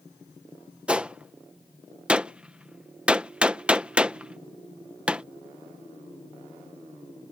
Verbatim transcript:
(no speech)